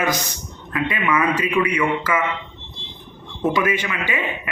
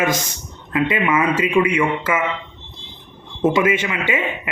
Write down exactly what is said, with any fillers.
అంటే మాంత్రికుడి యొక్క, ఉపదేశం అంటే